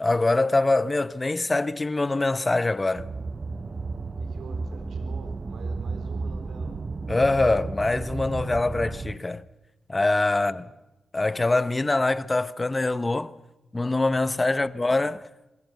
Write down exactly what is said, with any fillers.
Agora tava. Meu, tu nem sabe quem me mandou mensagem agora. O que que houve, cara? De novo, mais, mais uma novela. Aham, mais uma novela pra ti, cara. Ah, aquela mina lá que eu tava ficando, a Elô, mandou uma mensagem agora.